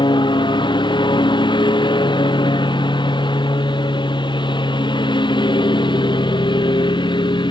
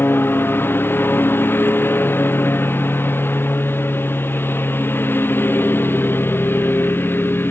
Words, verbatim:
(no speech)